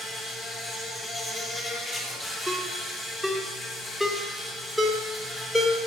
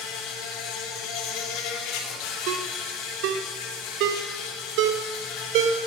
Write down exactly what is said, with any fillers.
(no speech)